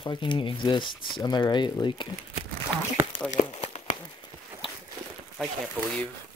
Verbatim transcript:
fucking exists, am I right? Like, I can't believe